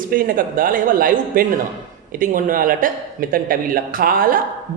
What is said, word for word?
Screen එකක් දාලා ඒවා ලයිව් පෙන්නනවා. ඉතින් ඔන්න ඔයාලට මෙතනට ඇවිල්ලා කාලා